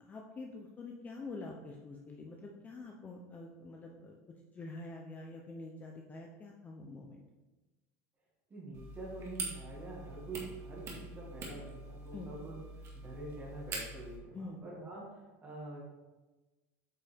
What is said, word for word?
आपके दोस्तों ने क्या बोला आपके शूज़ के लिए? मतलब क्या आपको अ, मतलब अ, कुछ चिढ़ाया गया या फिर नीचा दिखाया, क्या था वो मोमेंट? नहीं, नीचा तो नहीं दिखाया, हर कोई हर किसी का पहला पैसा तो हुँ, सब डरे-सहमे बैठे हुए थे वहाँ हुँ, पर। हाँ, अ